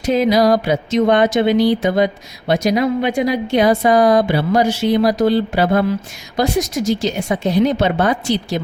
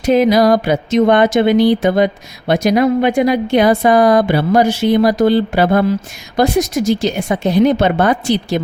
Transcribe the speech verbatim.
प्रत्युवाच विनीतवत् वचनम वचनज्ञासा ब्रह्मर्षिमतुल प्रभम। वशिष्ठ जी के ऐसा कहने पर बातचीत के